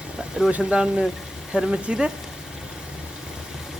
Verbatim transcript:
Roshan'dan Hermeti'de